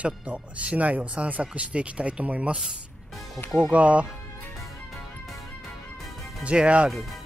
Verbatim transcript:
ちょっと市内を散策していきたいと思います。ここが ジェイアール